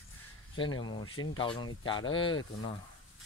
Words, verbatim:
这里我们新招中的家的，对吗？